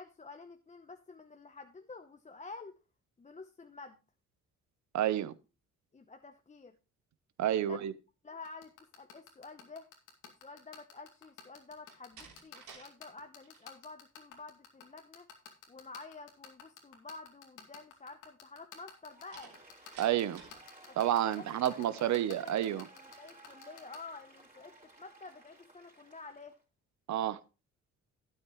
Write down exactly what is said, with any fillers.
سؤالين اتنين بس من اللي حدده وسؤال بنص المد. ايوه يبقى تفكير. ايوه ايوه لها قعدت تسال ايه السؤال ده، السؤال ده ما اتقالش، السؤال ده ما اتحددش، السؤال ده، وقعدنا نسال بعض طول بعض في اللجنه ونعيط ونبص لبعض وده مش عارفه امتحانات ماستر بقى. ايوه طبعا امتحانات مصيريه. ايوه بقيت كليه اه اللي سقطت في ماده بتعيد السنه كلها عليه. اه